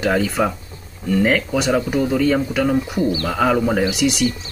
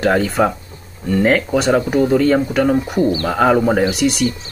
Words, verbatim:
taarifa. Nne, kosa la kutohudhuria mkutano mkuu maalum wa dayosisi